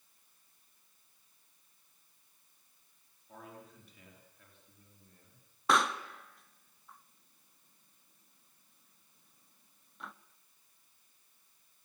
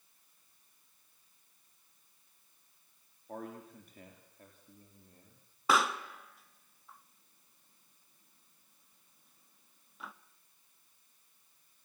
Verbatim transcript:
Are you content? Asked the young man.